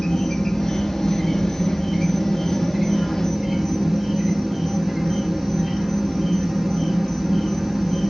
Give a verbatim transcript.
(no speech)